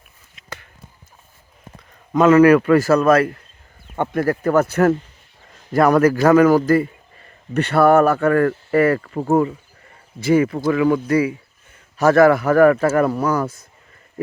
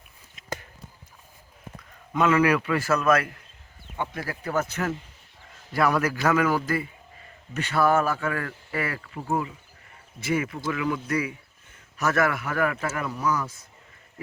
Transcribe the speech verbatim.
মাননীয় ফয়সাল ভাই, আপনি দেখতে পাচ্ছেন যে আমাদের গ্রামের মধ্যে বিশাল আকারের এক পুকুর, যে পুকুরের মধ্যে হাজার হাজার টাকার মাছ